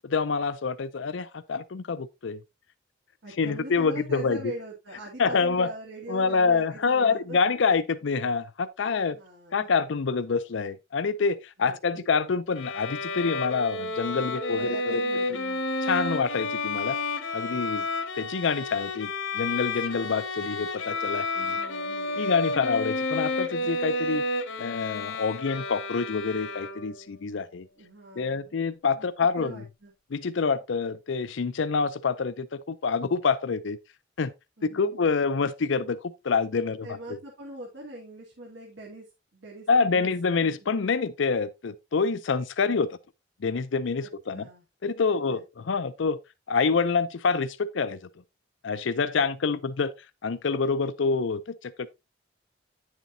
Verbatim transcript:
तर तेव्हा मला असं वाटायचं, "अरे, हा कार्टून का बघतोय? हिने अच्छा. तर ते म्हणजे तुम्हाला बघितलं त्याचं पाहिजे." वेड होतं. आधीपासून मग र रेडिओ, मला गाणी हां, ऐकायचं वेड अरे होतं. गाणी का ऐकत नाही हा? हा काय का हां. कार्टून बघत बसलाय? आणि ते आजकालची नक्कीच. कार्टून पण आधीची तरी मला जंगल बुक वगैरे बऱ्यापैकी छान वाटायची ती मला. अगदी त्याची गाणी छान होती. जंगल जंगल बात चली है, पता चला है ये. हो, ही हो. गाणी फार आवडायची. पण आताच जे काहीतरी अ, ऑगी अँड कॉकरोच वगैरे काहीतरी सीरीज आहे. ते हां. ते पात्र फार विचित्र वाटतं. विचित्र वाटतं. ते शिनचॅन नावाचं पात्र आहे, ते तर खूप आगाऊ पात्र आहे ते. ते खूप अ, मस्ती करतं, खूप त्रास देणारं पात्र आहे. तेव्हाचं पण होतं ना इंग्लिशमधलं एक डेनिस डेनिस द हां, मेनिस. Denis the menace. पण नाही, नाही ते तोही संस्कारी होता तो. डेनिस द मेनिस होता ना, अच्छा. तरी तो अच्छा. हां, तो आई-वडिलांची फार रिस्पेक्ट करायचा तो. अ, शेजारच्या अंकलबद्दल अंकल बरोबर तो त्याच्याकडे